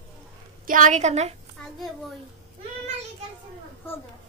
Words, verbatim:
क्या आगे करना है? आगे वही हो गया।